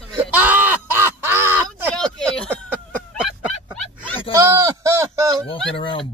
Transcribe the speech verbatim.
I'm joking. Walking around